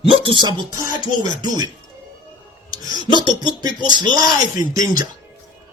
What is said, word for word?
not to sabotage what we are doing, not to put people's life in danger.